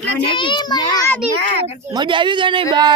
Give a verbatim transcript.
મજા આવી ગઈ નહીં બા